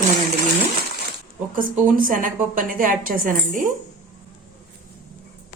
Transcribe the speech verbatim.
నేను ఒక స్పూన్ శనగపప్పు అనేది యాడ్ చేశానండి.